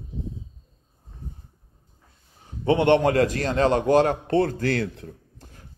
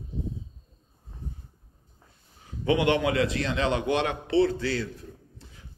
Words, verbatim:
Vamos dar uma olhadinha nela agora por dentro.